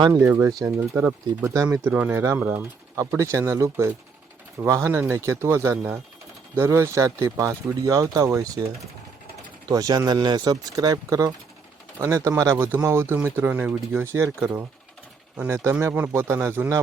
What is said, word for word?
વાહન level channel તરફથી બધા મિત્રોને રામ રામ। આપણી ચેનલ ઉપર વાહન અને ખેતવજારના દરરોજ ચારથી પાંચ વિડીયો આવતા હોય છે, તો ચેનલને સબસ્ક્રાઈબ કરો અને તમારા વધુમાં વધુ મિત્રોને વિડીયો શેર કરો। અને તમે પણ પોતાના જૂના